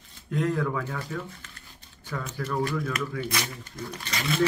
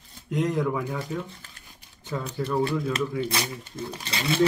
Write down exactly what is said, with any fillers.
예, 여러분 안녕하세요. 자, 제가 오늘 여러분에게 남매